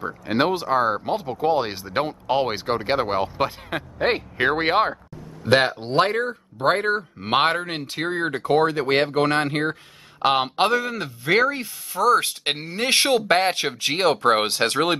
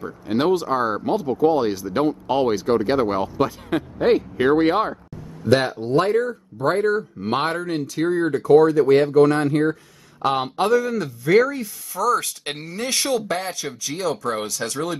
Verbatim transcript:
And those are multiple qualities that don't always go together well, but hey, here we are. That lighter, brighter, modern interior decor that we have going on here, um, other than the very first initial batch of GeoPros, has really